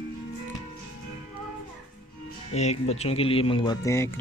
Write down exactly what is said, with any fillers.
एक बच्चों के लिए मंगवाते हैं